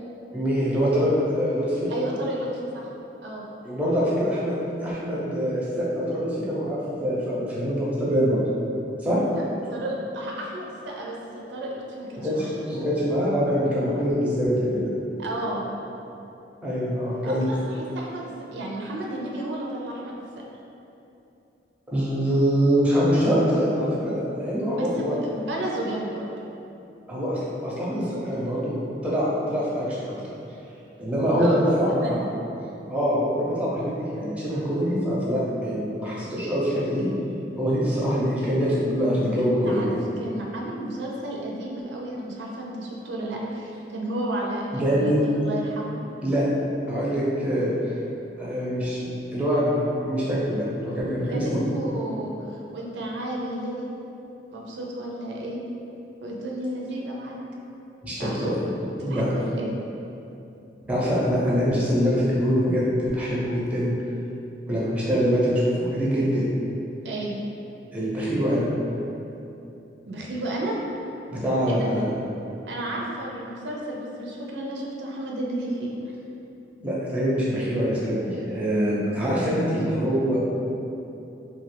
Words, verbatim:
مين اللي هو طارق لطفي؟ أيوه طارق لطفي صح اه. وبرضه على فكره احمد احمد السقا وطارق لطفي كانوا معاه في في في همام في امستردام برضه، صح؟ لا طارق أح- أحمد السقا بس طارق لطفي ما ما كانش معاه. كانش ما كانش معاه، اه كان كان مع منى البزاوي تقريبا. اه ايوه اه كان. أصلا تحس أحمد السقا يعني محمد هنيدي هو اللي طلع أحمد السقا. ل- مش مش شرط على فكره، لا لان هو بس هو برزه جامد برضه. هو اصل اصل احمد السقا كان برضه طلع طلع في الاكشن اكتر، انما هو اه كان بيطلع مع تصدق. اه هو كان بيطلع مع هنيدي يعني شبه كوميدي، ف- فلا يعني ما حسيتوش قوي في الحته دي. هو هنيدي الصراحه اللي اللي كان بياخد بقى الجو انت كله يعني. عارف كان عامل مسلسل قديم قوي انا مش عارفه انت شفته ولا لا. كان هو وعلاء ولي جامد. الدين الله يرحمه. لا هقول لك آه، آه، مش اللي هو مش فاكره، لا اللي هو كان كان كان اسمه اسمه ايه. وانت عامل ايه مبسوط ولا ايه والدنيا لذيذه معاك. مش فاكره معرفش برضه. انت لا بتضحكوا ولا ايه. عارفه، انا انا المسلسل اللي انا فاكره له بجد بحبه جدا، ولما بيشتغل دلوقتي بشوفه قديم جدا. ايه البخيل وانا، بخيل وانا. ايه ده. بتاع. انا عارفه المسلسل بس مش فاكره ان انا شفت محمد هنيدي فيه. لا تقريبا مش البخيل وانا، استني آه، عارفه انت اللي هو